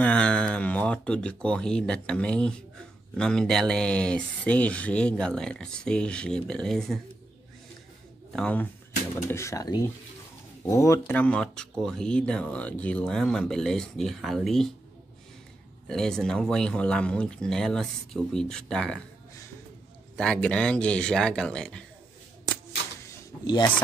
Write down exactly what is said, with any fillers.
Uma moto de corrida também. O nome dela é C G, galera. C G, beleza? Então, já vou deixar ali. Outra moto de corrida, ó, de lama, beleza? De rally. Beleza? Não vou enrolar muito nelas, que o vídeo tá, tá grande já, galera. E essa